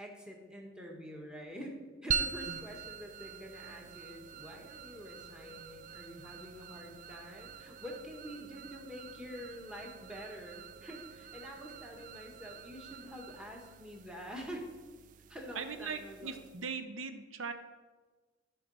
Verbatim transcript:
exit interview, right? And the first question that they're gonna ask you is, why are you resigning? Are you having a hard time? What can we do to make your life better? And I was telling myself, you should have asked me that. I mean, like, ago. If they did try